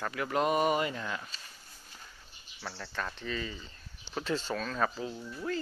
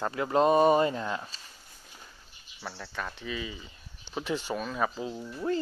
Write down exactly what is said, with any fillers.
ตัดเรียบร้อยนะฮะบรรยากาศที่พุทธสงฆ์นะครับโอ้ย